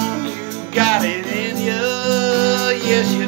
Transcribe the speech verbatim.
You got it in you, yes you